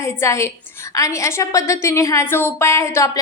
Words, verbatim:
घ्यायचा आहे आणि अशा पद्धतीने हा जो उपाय आहे तो आपल्या